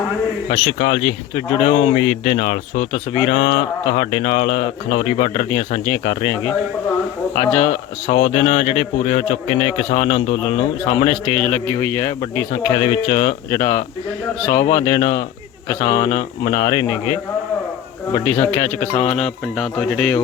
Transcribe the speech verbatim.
ਸਤਿ ਸ਼੍ਰੀ ਅਕਾਲ ਜੀ, ਤੁਸੀਂ ਜੁੜੇ ਹੋ ਉਮੀਦ ਦੇ ਨਾਲ। ਸੋ ਤਸਵੀਰਾਂ ਤੁਹਾਡੇ ਨਾਲ ਖਨੌਰੀ ਬਾਰਡਰ ਦੀਆਂ ਸਾਂਝੀਆਂ ਕਰ ਰਹੇ ਹਾਂਗੇ। ਅੱਜ ਸੌ ਦਿਨ ਜਿਹੜੇ ਪੂਰੇ ਹੋ ਚੁੱਕੇ ਨੇ ਕਿਸਾਨ ਅੰਦੋਲਨ ਨੂੰ। ਸਾਹਮਣੇ ਸਟੇਜ ਲੱਗੀ ਹੋਈ ਹੈ, ਵੱਡੀ ਸੰਖਿਆ ਦੇ ਵਿੱਚ ਜਿਹੜਾ ਸੌਵਾਂ ਦਿਨ ਕਿਸਾਨ ਮਨਾ ਰਹੇ ਨੇਗੇ। ਵੱਡੀ ਸੰਖਿਆ 'ਚ ਕਿਸਾਨ ਪਿੰਡਾਂ ਤੋਂ ਜਿਹੜੇ